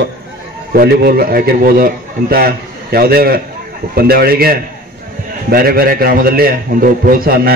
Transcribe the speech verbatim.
volleyball ಆಗಿರ್ಬೋದು, ಇಂಥ ಯಾವುದೇ ಪಂದ್ಯಾವಳಿಗೆ ಬೇರೆ ಬೇರೆ ಗ್ರಾಮದಲ್ಲಿ ಒಂದು ಪ್ರೋತ್ಸಾಹನ